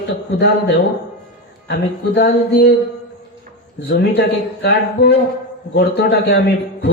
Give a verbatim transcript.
একটা কোদাল দাও, আমি কোদাল দিয়ে জমিটাকে কাটবো, গর্তটাকে আমি